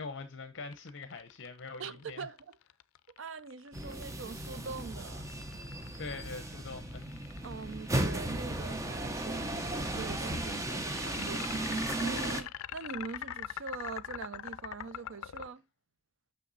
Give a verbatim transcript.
我们只能干吃那个海鲜，没有意面。啊，你是说那种速冻的？对对，速冻的。嗯，那你们是只去了这两个地方，然后就回去了？